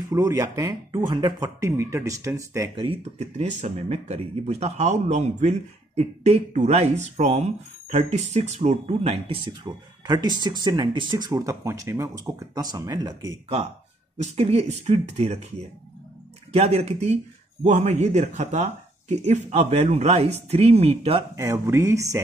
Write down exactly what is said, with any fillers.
Floor या कहें two hundred forty metre distance तय करी तो कितने समय में करी, ये पूछता how long will it take to rise from thirty six floor to ninety six floor, thirty six से नाइन्टी सिक्स फ्लोर तक पहुंचने में उसको कितना समय लगेगा। उसके लिए स्पीड दे रखी है, क्या दे रखी थी वो हमें ये दे रखा था कि if a balloon rise three metre every second